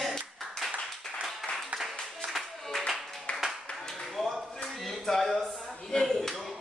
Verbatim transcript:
Tired?